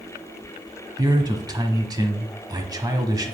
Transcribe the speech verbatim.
Spirit of Tiny Tim, thy childish